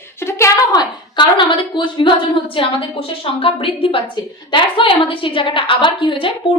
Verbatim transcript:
সেটা কেন হয়? কারণ আমাদের কোষ বিভাজন হচ্ছে, আমাদের কোষের সংখ্যা বৃদ্ধি পাচ্ছে, দ্যাটস ওয়াই আমাদের সেই জায়গাটা আবার কি হয়ে যায়, পূর্ণ